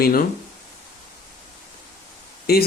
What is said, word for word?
¿no?